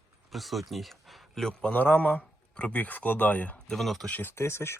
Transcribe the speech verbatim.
Присутній люк панорама. Пробіг складає дев'яносто шість тисяч.